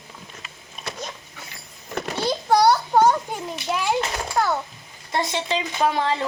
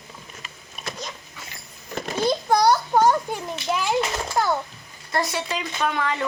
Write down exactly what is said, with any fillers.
Di po po si Miguel dito. Tapos ito yung pamalo